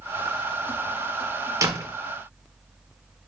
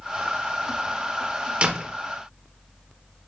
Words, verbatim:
(no speech)